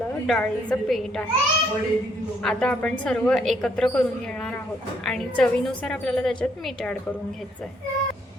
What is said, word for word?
डाळीचं पीठ आहे. आता आपण सर्व एकत्र करून घेणार आहोत आणि चवीनुसार आपल्याला त्याच्यात मीठ ॲड करून घ्यायचं आहे.